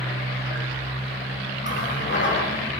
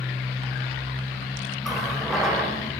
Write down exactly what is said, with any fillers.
(no speech)